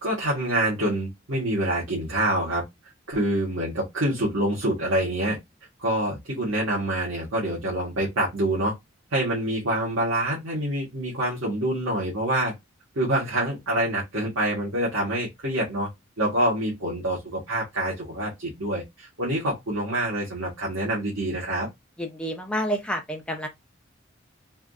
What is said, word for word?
ก็ทำงานจนไม่มีเวลากินข้าวอะครับ คือเหมือนกับขึ้นสุดลงสุด อะไรอย่างเงี้ย ก็ที่คุณแนะนำมาเนี่ย ก็เดี๋ยวจะลองไปปรับดูเนาะ ให้มันมีความบาลันซ์ ให้มี มี มีความสมดุลหน่อย เพราะว่าคือบางครั้งอะไรหนักเกินไป มันก็จะทำให้เครียดเนาะ แล้วก็มีผลต่อสุขภาพกาย สุขภาพจิตด้วย วันนี้ขอบคุณมาก ๆ เลยสำหรับคำแนะนำดี ๆ นะครับ ยินดีมาก ๆ เลยค่ะ เป็นกำลัง